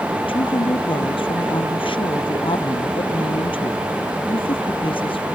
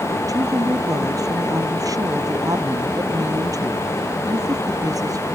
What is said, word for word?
two hundred yards from the shore of the avenue that ran into it, and fifty paces